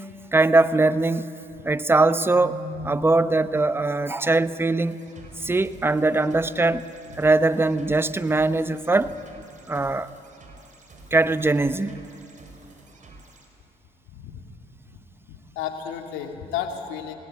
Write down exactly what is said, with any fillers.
kind of learning. It's also about that uh, uh, child feeling see and that understand rather than just manage for uh, categorizing. Absolutely, that's feeling